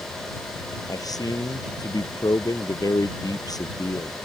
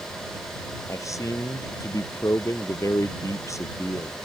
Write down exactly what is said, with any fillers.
I seemed to be probing the very deeps of being.